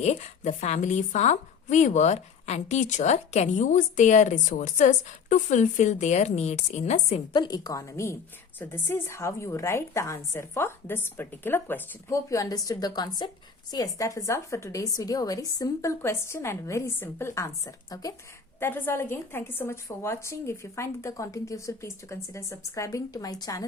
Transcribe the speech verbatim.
The family farm, weaver and teacher can use their resources to fulfill their needs in a simple economy. So this is how you write the answer for this particular question. Hope you understood the concept. So yes, that is all for today's video. A very simple question and very simple answer. Okay. That is all again. Thank you so much for watching. If you find the content useful, please do consider subscribing to my channel.